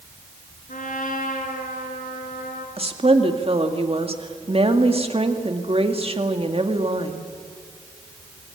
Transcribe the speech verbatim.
A splendid fellow he was, manly strength and grace showing in every line.